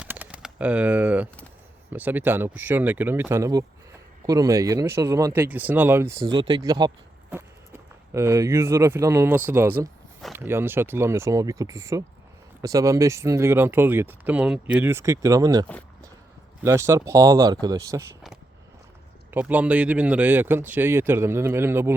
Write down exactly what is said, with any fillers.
Ee, mesela bir tane kuş, örnek veriyorum, bir tane bu kurumaya girmiş. O zaman teklisini alabilirsiniz. O tekli hap e, yüz lira falan olması lazım. Yanlış hatırlamıyorsam o bir kutusu. Mesela ben beş yüz miligram toz getirdim. Onun yedi yüz kırk lira mı ne? İlaçlar pahalı arkadaşlar. Toplamda yedi bin liraya yakın şey getirdim. Dedim elimde bul